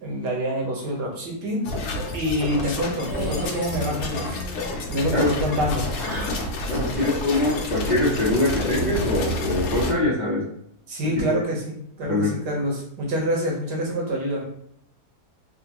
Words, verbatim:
en realidad negocio de dropshipping y te cuento, nosotros tienes realmente de lo que estoy contando. ¿Cualquier pregunta que tengas o cosa ya sabes? Sí, claro que sí, claro que sí, Carlos. Muchas gracias, muchas gracias por tu ayuda.